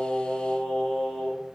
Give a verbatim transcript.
(no speech)